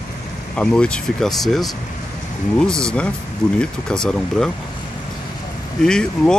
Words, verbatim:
A noite fica acesa, com luzes, né? Bonito, o casarão branco. E logo